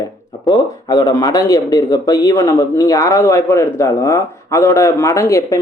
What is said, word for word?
அப்போது அதோட மடங்கு எப்படி இருக்குது? இப்போ ஈவன் நம்ம நீங்கள் ஆறாவது வாய்ப்பாடு எடுத்துட்டாலும் அதோட மடங்கு எப்பயுமே